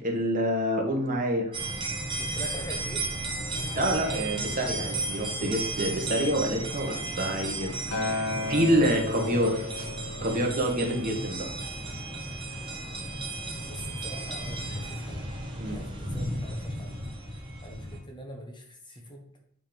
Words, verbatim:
ال قُل معايا. لا، لأ، بسارية عادي، رُحت جِبت بسارية وقليتها ورُحت عادي جدًا. في الكافيار، الكافيار دوّة جامد جدًا بقى. بُص بصراحة أنا مش إمم. زي ما قُلت لك أنا مشكلتي إن أنا ما ليش في الseafood